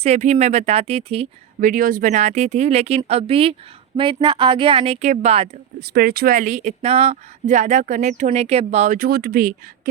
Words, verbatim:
से भी मैं बताती थी, वीडियोस बनाती थी, लेकिन अभी मैं इतना आगे आने के बाद स्पिरिचुअली इतना ज़्यादा कनेक्ट होने के बावजूद भी